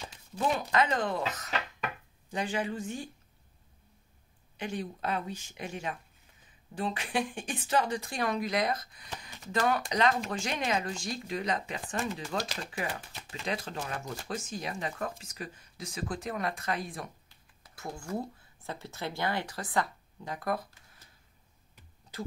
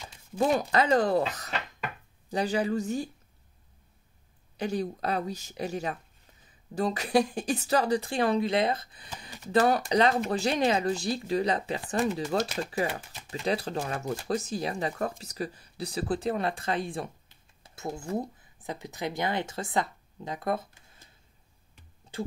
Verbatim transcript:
Bon, alors, la jalousie, elle est où? Ah oui, elle est là. Donc, histoire de triangulaire dans l'arbre généalogique de la personne de votre cœur. Peut-être dans la vôtre aussi, hein, d'accord? Puisque de ce côté, on a trahison. Pour vous, ça peut très bien être ça, d'accord?